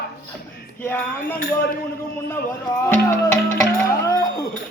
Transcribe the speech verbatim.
ஏன் கோரி உனக்கு முன்ன வரும்